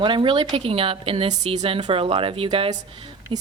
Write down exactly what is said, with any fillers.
What I'm really picking up in this season for a lot of you guys,